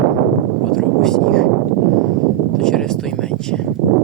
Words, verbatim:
потроху сніг, то через то й менше.